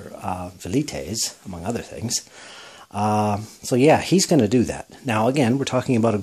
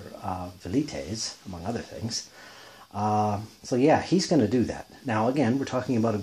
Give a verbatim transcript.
uh, velites, among other things. Uh, so yeah, he's going to do that. Now again, we're talking about a